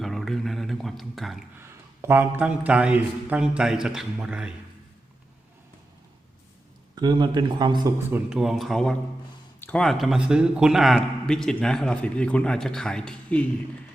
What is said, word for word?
เราเรื่องนั้นเรื่องความต้องการความตั้งใจตั้งใจจะทำอะไรคือมันเป็นความสุขส่วนตัวของเขาอะเขาอาจจะมาซื้อคุณอาจพิจิตรนะราศีพิจิตรคุณอาจจะขายที่